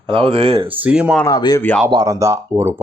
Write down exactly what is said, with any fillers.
அதாவது சீமானாவே வியாபாரம் தான். ஒரு